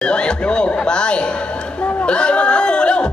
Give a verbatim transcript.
ลูกไปไปมาหาปู่แล้ว